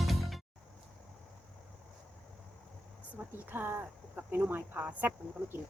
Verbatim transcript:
สวัสดีค่ะกับเมนูไม้พาแซ่บวันนี้ก็มากิน